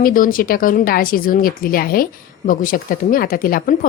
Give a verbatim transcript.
मी दोन शिट्या करून डाळ शिजवून घेतलेली आहे, बघू शकता तुम्ही. आता तिला आपण